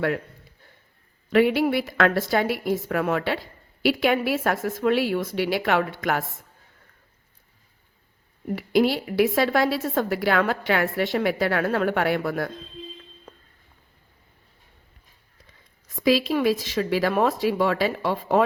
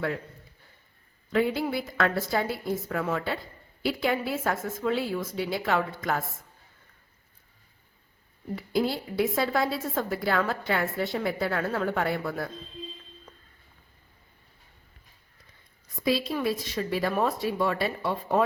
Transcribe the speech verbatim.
Reading with understanding is promoted. It can be successfully used in a crowded class. ഇനി disadvantages of the grammar translation മെത്തേഡാണ് നമ്മൾ പറയാൻ പോകുന്നത്. Speaking which should be the most important of all